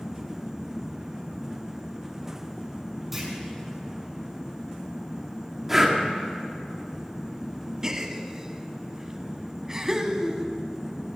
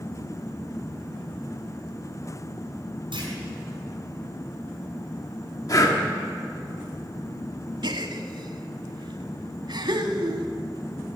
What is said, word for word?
(no speech)